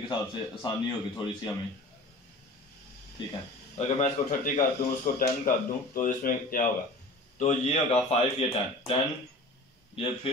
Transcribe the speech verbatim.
हिसाब से आसानी होगी थोड़ी सी हमें, ठीक है। अगर मैं इसको थर्टी कर दूँ, उसको टेन कर दूँ तो इसमें क्या होगा, तो ये होगा फाइव, ये टेन, टेन ये फिर